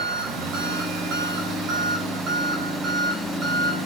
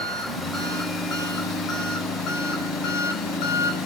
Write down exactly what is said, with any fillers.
(no speech)